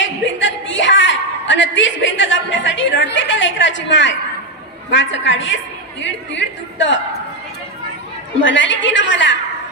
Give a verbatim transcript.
एक भिंत ती हाय आणि तीच भिंत जपण्यासाठी रडते त्या लेकराची माय. माझं काळीस तीड तीड तुटत म्हणाली तिनं मला.